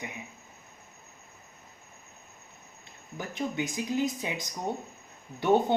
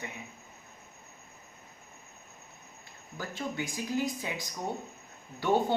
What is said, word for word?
सकते हैं। बच्चों बेसिकली सेट्स को दो